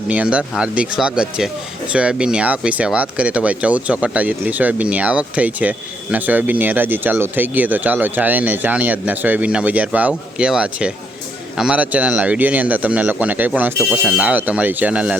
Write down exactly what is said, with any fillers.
ની અંદર હાર્દિક સ્વાગત છે। સોયાબીનની આવક વિશે વાત કરીએ તો ભાઈ ચૌદસો કટ્ટા જેટલી સોયાબીનની આવક થઈ છે અને સોયાબીનની હરાજી ચાલુ થઈ ગઈ। તો ચાલો જાણીને જાણીએ આજના સોયાબીનના બજાર ભાવ કેવા છે। અમારા ચેનલના વિડીયોની અંદર તમને લોકોને કંઈ પણ વસ્તુ પસંદ આવે તો મારી ચેનલને